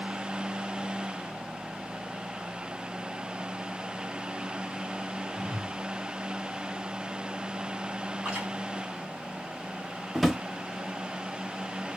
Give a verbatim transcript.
(no speech)